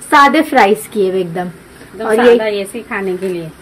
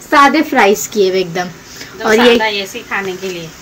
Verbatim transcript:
सादे फ्राइज किए हुए एकदम, और ये ऐसे खाने के लिए